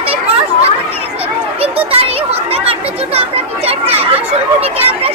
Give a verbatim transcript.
কিন্তু তার এই হত্যাকাণ্ডের জন্য আমরা বিচার চাই। আসল খুনিকে আমরা